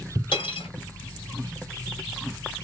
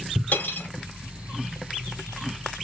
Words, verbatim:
(no speech)